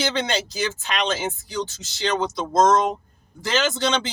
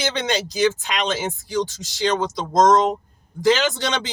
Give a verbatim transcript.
given that gift, talent, and skill to share with the world, there's going to be